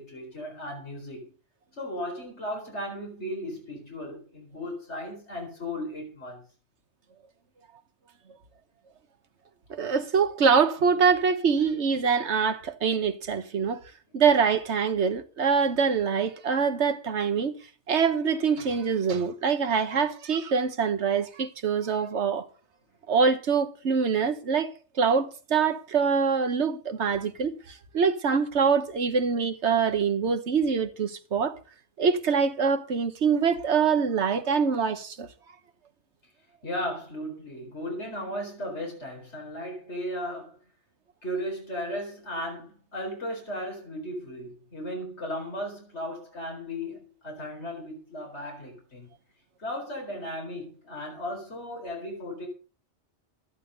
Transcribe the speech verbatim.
literature, and music. So, watching clouds can be feel spiritual in both science and soul at once. Uh, so cloud photography is an art in itself, you know. The right angle, uh, the light, uh, the timing, everything changes the mood. Like I have taken sunrise pictures of uh, alto luminous, like clouds that uh, looked magical. Like some clouds even make uh, rainbows easier to spot. It's like a painting with uh, light and moisture. Yeah, absolutely. Golden hour is the best time. Sunlight play a curious terrace and ultra stars beautifully. Even Columbus clouds can be eternal with the backlighting. Clouds are dynamic and also every photo